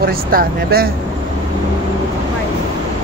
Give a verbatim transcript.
Kristane be.